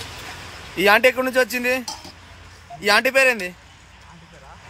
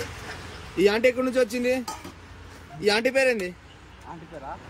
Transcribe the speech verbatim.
ఈ ఆంటీ ఎక్కడి నుంచి వచ్చింది? ఈ ఆంటీ పేరేంది?